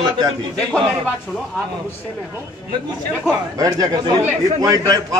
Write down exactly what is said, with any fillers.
देखो मेरी बात सुनो, आप गुस्से में हो, देखो बैठ जाकर